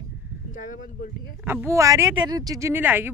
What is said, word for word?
ज्यादा मत बोल ठीक है। अब वो आ रही है तेरी चीज़ नहीं लाएगी।